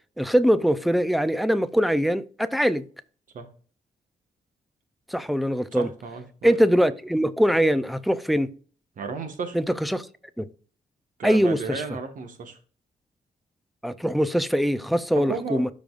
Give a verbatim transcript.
الخدمه متوفره، يعني انا لما اكون عيان اتعالج. صح صح ولا انا غلطان؟ صح طبعا. انت دلوقتي لما تكون عيان هتروح فين؟ هروح المستشفى انت كشخص عيان. اي كبديهيا مستشفى؟ هروح المستشفى. هتروح مستشفى ايه، خاصه ولا حكومه؟ حكومة